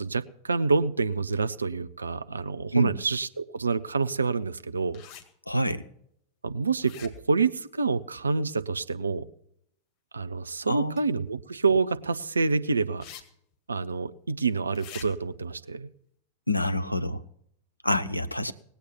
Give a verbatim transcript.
若干論点をずらすというか、あの、本来のうん。趣旨と異なる可能性はあるんですけど、はい。ま、もしこう孤立感を感じたとしても、あの、そのあ、回の目標が達成できれば、あの、意義のあることだと思ってまして。なるほど。あ、いや、たし